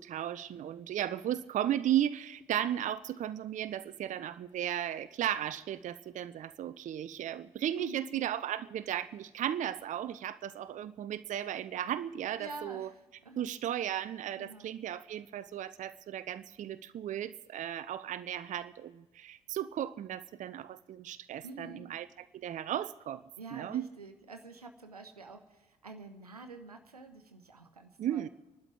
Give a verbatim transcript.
tauschen und ja, bewusst Comedy dann auch zu konsumieren, das ist ja dann auch ein sehr klarer Schritt, dass du dann sagst, so, okay, ich äh, bringe mich jetzt wieder auf andere Gedanken, ich kann das auch, ich habe das auch irgendwo mit selber in der Hand, ja, das ja. so zu steuern, äh, das klingt ja auf jeden Fall so, als hättest du da ganz viele Tools äh, auch an der Hand, um zu gucken, dass du dann auch aus diesem Stress mhm. dann im Alltag wieder herauskommst. Ja, ne? Richtig. Also ich habe zum Beispiel auch eine Nadelmatte, die finde ich auch ganz toll. Mhm.